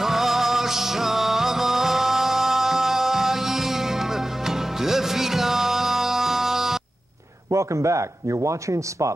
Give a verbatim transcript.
Welcome back. You're watching Spotlight.